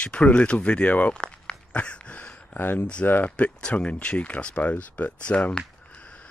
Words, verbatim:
She put a little video up, and uh, a bit tongue-in-cheek, I suppose, but um,